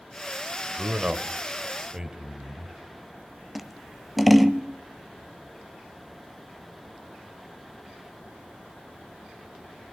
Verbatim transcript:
Bruno.